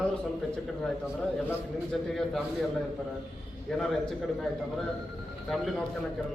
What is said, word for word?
ಏನಾದರೂ ಸ್ವಲ್ಪ ಹೆಚ್ಚು ಕಡಿಮೆ ಆಯ್ತು ಅಂದ್ರೆ ಎಲ್ಲ ನಿಮ್ಮ ಜೊತೆಗೆ ಫ್ಯಾಮಿಲಿ ಎಲ್ಲ ಇರ್ತಾರೆ. ಏನಾರು ಹೆಚ್ಚು ಕಡಿಮೆ ಆಯ್ತು ಅಂದ್ರೆ ಫ್ಯಾಮಿಲಿ ನೋಡ್ಕೊಳಕ್ಕೆ